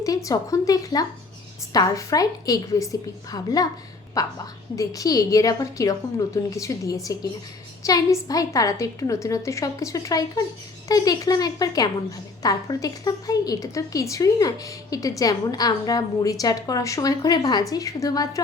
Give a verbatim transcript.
যখন দেখলাম star fried egg recipe, ভাবলাম বাবা দেখি এগের আবার কীরকম নতুন কিছু দিয়েছে কিনা। চাইনিজ ভাই তারা তো একটু নতুনত্ব সব কিছু ট্রাই করে, তাই দেখলাম একবার কেমনভাবে। তারপর দেখলাম ভাই এটা তো কিছুই নয়, এটা যেমন আমরা মুড়ি চাট করার সময় করে ভাজি, শুধুমাত্র